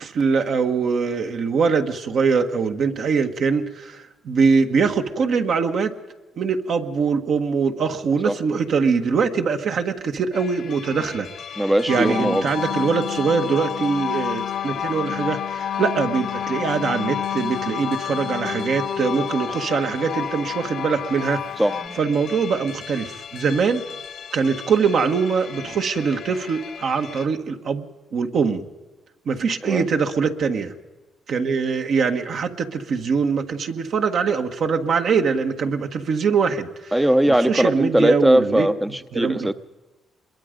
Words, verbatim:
الطفل او الولد الصغير او البنت ايا كان بياخد كل المعلومات من الاب والام والاخ والناس المحيطه ليه. دلوقتي بقى في حاجات كتير قوي متداخله، ما بقاش يعني انت عندك الولد الصغير دلوقتي سنتين ولا حاجه، لا بيبقى تلاقيه قاعد على النت، بتلاقيه بيتفرج على حاجات، ممكن يخش على حاجات انت مش واخد بالك منها. صح. فالموضوع بقى مختلف. زمان كانت كل معلومه بتخش للطفل عن طريق الاب والام، مفيش اي تدخلات تانية. كان يعني حتى التلفزيون ما كانش بيتفرج عليه او بيتفرج مع العيله، لان كان بيبقى تلفزيون واحد. ايوه هي عليه قناتين ثلاثه، فما كانش كتير.